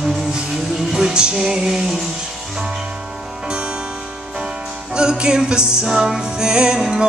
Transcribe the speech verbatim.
You would change, looking for something more.